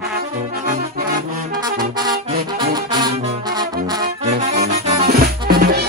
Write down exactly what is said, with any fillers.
(no speech)